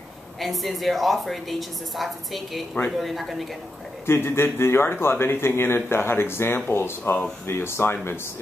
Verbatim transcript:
And since they're offered, they just decide to take it, even right. though they're not going to get no credit. Did, did, did the article have anything in it that had examples of the assignments